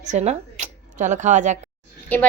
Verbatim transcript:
হচ্ছে না, চলো খাওয়া যাক। এবার